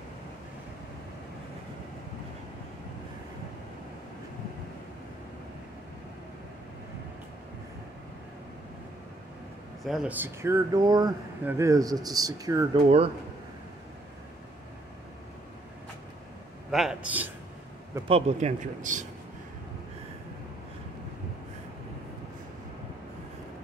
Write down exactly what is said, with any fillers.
Is that a secure door? It is. It's a secure door. That's the public entrance.